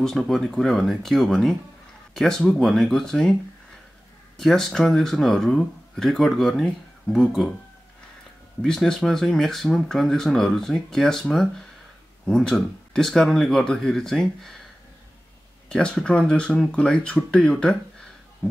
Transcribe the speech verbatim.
बुझ्नुपर्ने कुरा भने के हो भने क्याश बुक भनेको चाहिँ क्याश ट्रान्ज्याक्सनहरु रेकर्ड गर्ने बुक हो। बिजनेसमा चाहिँ म्याक्सिमम ट्रान्ज्याक्सनहरु चाहिँ क्याशमा हुन्छन्। त्यसकारणले गर्दाखेरि चाहिँ क्याश ट्रान्ज्याक्सनको लागि छुट्टै एउटा